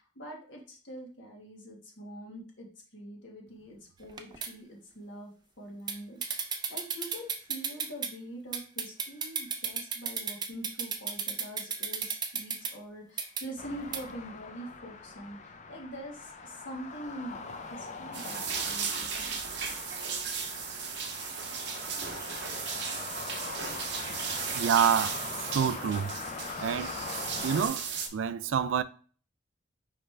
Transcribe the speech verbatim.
but it still carries its warmth, its creativity, its poetry, its love for language. Like you can feel the weight of history just by walking through Kolkata's old streets or listening to a Bengali folk song. Like there's something in history that stays with you. Yeah, so true. And you know, when someone